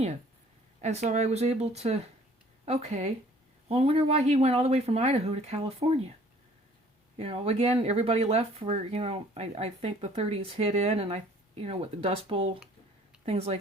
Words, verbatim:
And so I was able to, okay, well, I wonder why he went all the way from Idaho to California. You know, again, everybody left for, you know, I, I think the thirties hit in, and I, you know, with the Dust Bowl, things like